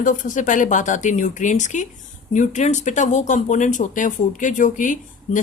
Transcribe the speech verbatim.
तो सबसे पहले बात आती है न्यूट्रिएंट्स की। न्यूट्रिएंट्स बेटा वो कंपोनेंट्स होते हैं फूड के जो कि